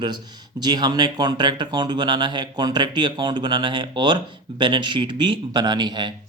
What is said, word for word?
जी हमने contract account भी बनाना है, कॉन्ट्रैक्टी अकाउंट भी बनाना है और बैलेंस शीट भी बनानी है।